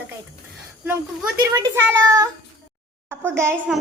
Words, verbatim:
നമുക്ക് പുതിയൊരു വീട്ടിൽ ചാലോ. അപ്പോൾ ഗൈസ്